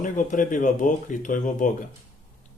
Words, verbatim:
него пребива Бог и тојво Бога.